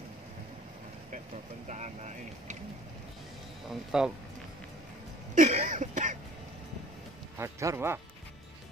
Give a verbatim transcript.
Petok pencaan naik. Mantap. Hajar, Wah.